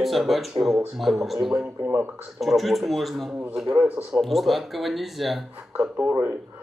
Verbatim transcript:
Собачку мороженое. Я не понимаю, как с этим работать. Чуть-чуть можно, но сладкого нельзя. В которой